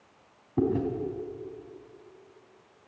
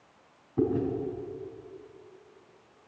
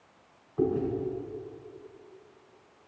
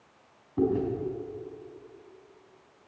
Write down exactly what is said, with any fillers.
(no speech)